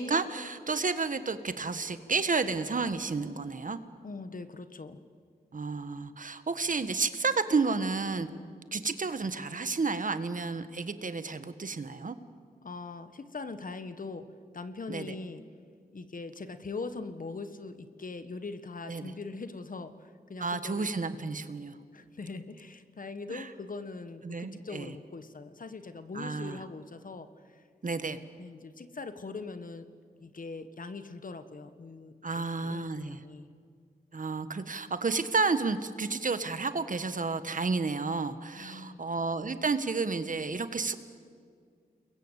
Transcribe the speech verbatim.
그러니까 또 새벽에 또 이렇게 다섯 시에 깨셔야 되는 상황이시는 거네요. 어 네 그렇죠. 아 혹시 이제 식사 같은 거는 규칙적으로 좀 잘 하시나요? 아니면 아기 때문에 잘 못 드시나요? 아 식사는 다행히도 네네. 남편이 이게 제가 데워서 먹을 수 있게 요리를 다 네네. 준비를 해 줘서 그냥 아 그거는 좋으신 남편이시군요. 네 다행히도 그거는 네. 규칙적으로 예. 먹고 있어요. 사실 제가 모유수유를 아 하고 있어서 네네. 네 이제 식사를 거르면은 이게 양이 줄더라고요, 우유 그 아 우유수유 네. 양이. 아 그 아 그 식사는 좀 규칙적으로 잘하고 계셔서 다행이네요. 어 일단 지금 인제 이렇게 습